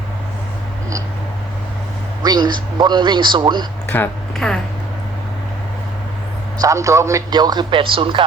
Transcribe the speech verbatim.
วิ่งบนวิ่งศูนย์ครับค่ะสามตัวมิดเดียวคือแปดศูนย์เก้า